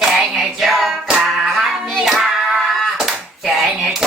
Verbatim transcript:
생일 축하합니다. 생일 축